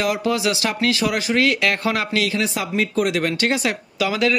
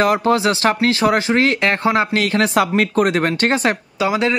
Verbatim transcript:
দেওয়ার পর জাস্ট আপনি সরাসরি এখন আপনি এখানে সাবমিট করে দেবেন, ঠিক আছে। তো আমাদের